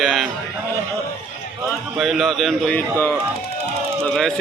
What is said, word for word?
पहला दिन तो ईद का